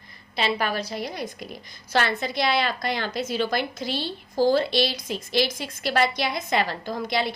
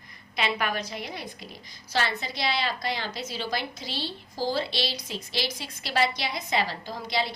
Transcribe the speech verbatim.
Ten power चाहिए ना इसके लिए। सो so, आंसर क्या है आपका यहाँ पे zero point three four eight six. Eight six के बाद क्या है सेवन, तो हम क्या